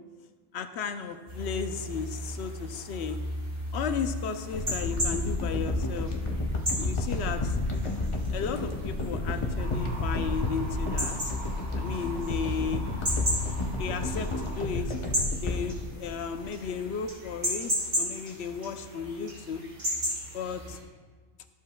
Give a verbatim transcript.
are kind of lazy, so to say. All these courses that you can do by yourself, you see that a lot of people actually buying into that. I mean, they they accept to do it. They uh, maybe enroll for it, or maybe they watch on YouTube. But